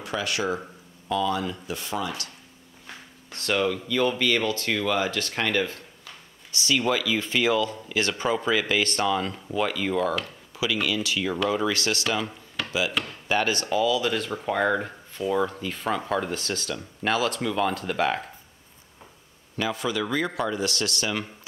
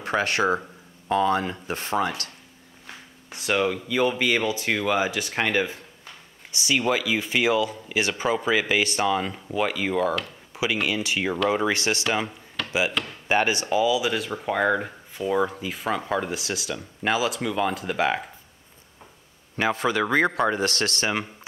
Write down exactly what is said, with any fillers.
pressure on the front. So you'll be able to uh, just kind of see what you feel is appropriate based on what you are putting into your rotary system. But that is all that is required for the front part of the system. Now let's move on to the back. Now for the rear part of the system,